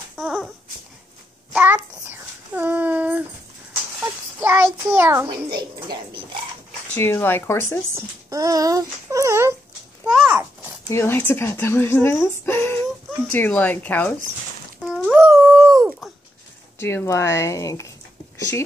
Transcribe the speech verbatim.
That's, um, what's the idea? When's Aiden gonna be back? Do you like horses? Mm-hmm. Pets. You like to pet the horses? Do you like cows? Mm-hmm. Do you like sheep?